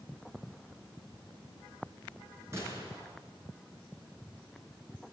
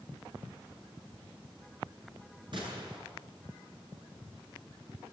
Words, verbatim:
(no speech)